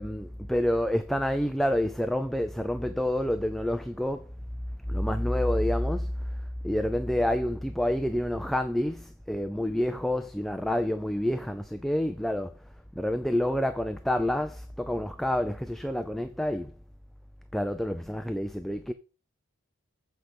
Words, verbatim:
pero están ahí, claro, y se rompe, se rompe todo lo tecnológico, lo más nuevo, digamos, y de repente hay un tipo ahí que tiene unos handys eh, muy viejos y una radio muy vieja, no sé qué, y claro, de repente logra conectarlas, toca unos cables, qué sé yo, la conecta y claro, otro de los personajes le dice, pero ¿y qué?